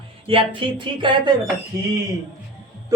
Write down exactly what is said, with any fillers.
या थी थी कहते बेटा थी।